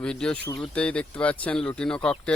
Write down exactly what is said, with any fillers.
Video শুরুতেই দেখতে পাচ্ছেন লুটিনো ককটেল।